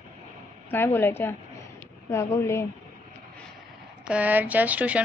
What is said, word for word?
काय बोलायचं रागवले. तर जस्ट ट्युशन